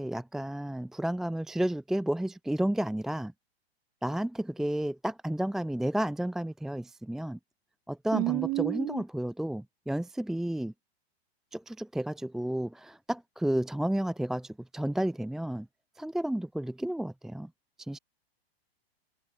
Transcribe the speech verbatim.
약간 불안감을 줄여줄게, 뭐 해줄게 이런 게 아니라 나한테 그게 딱 안정감이 내가 안정감이 되어 있으면 어떠한 방법적으로 음. 행동을 보여도 연습이 쭉쭉쭉 돼 가지고 딱 그 정형화가 돼 가지고 전달이 되면 상대방도 그걸 느끼는 것 같아요. 진심